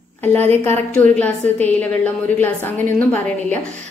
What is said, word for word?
അല്ലാതെ കറക്റ്റ് ഒരു ഗ്ലാസ് തേയില വെള്ളം ഒരു ഗ്ലാസ് അങ്ങനെയൊന്നും പറയണില്ല.